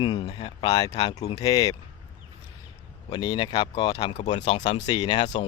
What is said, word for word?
ปลายทางกรุงเทพวันนี้นะครับก็ทำขบวนสองสามสี่นะฮะส่ง